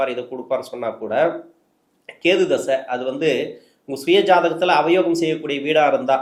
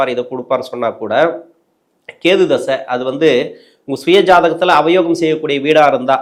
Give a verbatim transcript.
இதை கொடுப்பான்னு சொன்னால் கூட கேது தசை அது வந்து உங்கள் சுய ஜாதகத்தில் அவயோகம் செய்யக்கூடிய வீடாக இருந்தால்